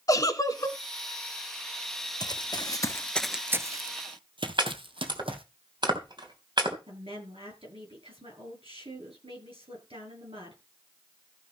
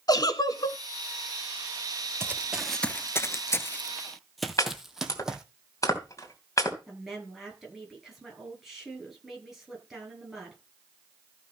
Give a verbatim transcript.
The men laughed at me because my old shoes made me slip down in the mud.